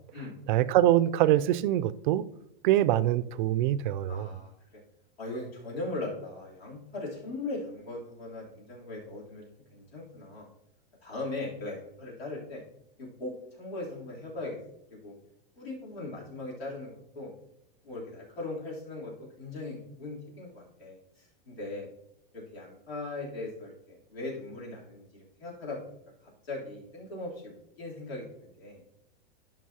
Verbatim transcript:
날카로운 칼을 쓰시는 것도 꽤 많은 도움이 되어요. 아 그래. 아 이건 전혀 몰랐다. 양파를 찬물에 담가 두거나 냉장고에 넣어 두면 좀 괜찮구나. 아 다음에 내가 양파를 자를 때 이거 꼭 참고해서 한번 해 봐야겠어. 그리고 뿌리 부분 마지막에 자르는 것도 뭐 이렇게 날카로운 칼 쓰는 것도 굉장히 좋은 팁인 것 같아. 근데 이렇게 양파에 대해서 이렇게 왜 눈물이 나는지 이렇게 생각하다 보니까 갑자기 뜬금없이 웃긴 생각이 드는 게